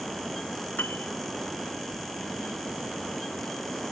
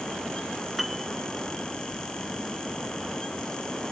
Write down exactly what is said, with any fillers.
(no speech)